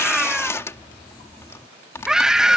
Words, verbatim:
(no speech)